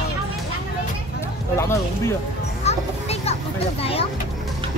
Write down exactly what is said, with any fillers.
Làm ơi uống bia. Đi cậu một cái giấy không?